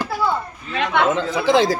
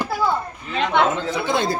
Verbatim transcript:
ಸಕ್ಕತ್ತಾಗಿದೆ